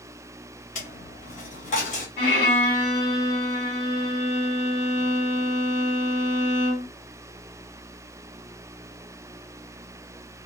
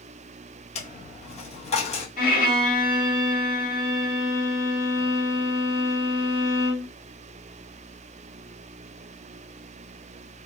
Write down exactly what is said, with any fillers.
(no speech)